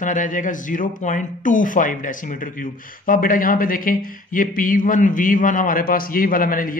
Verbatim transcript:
इतना रह जाएगा zero point two five decimetre cube. तो आप बेटा यहाँ पे देखें ये पी वन वी वन हमारे पास यही वाला मैंने लिया